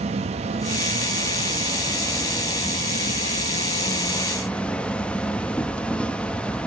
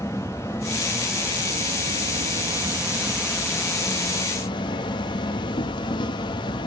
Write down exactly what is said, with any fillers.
(no speech)